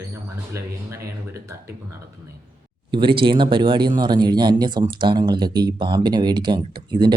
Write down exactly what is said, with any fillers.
കഴിഞ്ഞാൽ മനസ്സിലാവും എങ്ങനെയാണ് ഇവർ തട്ടിപ്പ് നടത്തുന്നത്. ഇവർ ചെയ്യുന്ന പരിപാടി എന്ന് പറഞ്ഞു കഴിഞ്ഞാൽ അന്യ സംസ്ഥാനങ്ങളിലൊക്കെ ഈ പാമ്പിനെ മേടിക്കാൻ കിട്ടും. ഇതിൻ്റെ